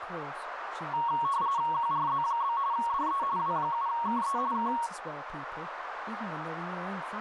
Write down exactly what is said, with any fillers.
course, she added with a touch of laughing malice. He's perfectly well, and you seldom notice well people, even when they're in your own family.